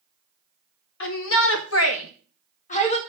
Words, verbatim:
I'm not afraid. I will